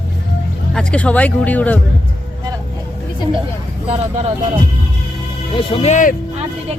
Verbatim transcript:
আজকে সবাই ঘুড়ি উড়াবে। দাঁড়াও দাঁড়াও দাঁড়াও।